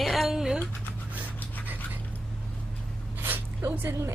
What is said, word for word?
ăn nữa. Không xin mẹ.